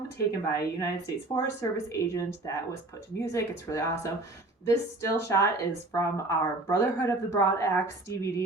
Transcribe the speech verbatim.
taken by a United States Forest Service agent that was put to music. It's really awesome. This still shot is from our Brotherhood of the Broad Axe D V D